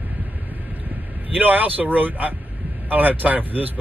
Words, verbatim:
You know, I also wrote, I, I don't have time for this, but